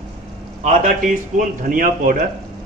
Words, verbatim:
आधा tea spoon धनिया powder,